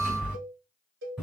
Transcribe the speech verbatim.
(no speech)